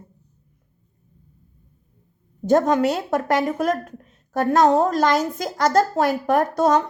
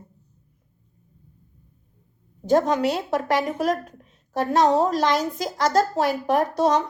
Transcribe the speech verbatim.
जब हमें परपेंडिकुलर करना हो लाइन से अदर पॉइंट पर तो हम